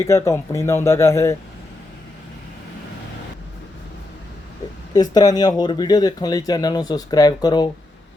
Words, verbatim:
ਠੀਕ ਆ ਕੰਪਨੀ ਦਾ ਆਉਂਦਾ ਗਾ ਇਹ। ਇਸ ਤਰ੍ਹਾਂ ਦੀਆਂ ਹੋਰ ਵੀਡੀਓ ਦੇਖਣ ਲਈ ਚੈਨਲ ਨੂੰ ਸਬਸਕ੍ਰਾਈਬ ਕਰੋ।